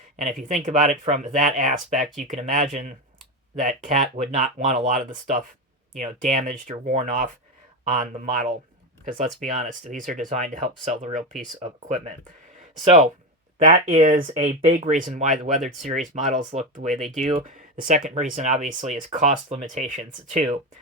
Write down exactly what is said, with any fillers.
And if you think about it from that aspect, you can imagine that Cat would not want a lot of the stuff, you know, damaged or worn off on the model. Because let's be honest, these are designed to help sell the real piece of equipment. So that is a big reason why the Weathered Series models look the way they do. The second reason, obviously, is cost limitations, too.